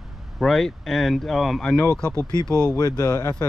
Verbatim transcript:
right? And um, I know a couple people with the F S